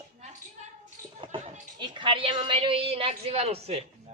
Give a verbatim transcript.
ઈ ખારિયામાં માર્યો ઈ નાક જીવાનું છે.